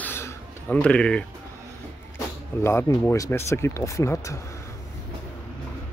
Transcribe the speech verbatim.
der andere Laden, wo es Messer gibt, offen hat.